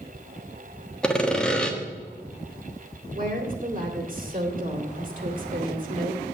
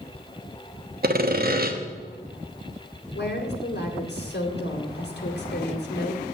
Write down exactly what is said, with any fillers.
Where is the laggard so dull as to experience no